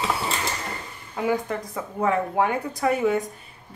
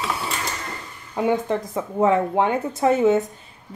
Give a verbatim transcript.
I'm going to start this up. What I wanted to tell you is